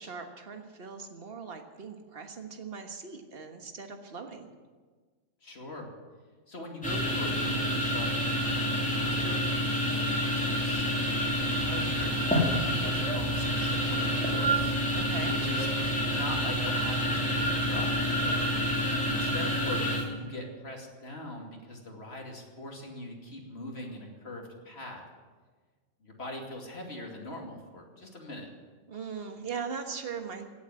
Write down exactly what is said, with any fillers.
Sharp turn feels more like being pressed into my seat instead of floating. Sure. So when you go through a really sharp turn, steering wheel spins and seat tilts forward, what's called centrifugal force, Okay. which is not like what happens when you drive. Instead of floating, you get pressed down because the ride is forcing you to keep moving in a curved path. Your body feels heavier than normal for just a minute. Mm, yeah, that's true. My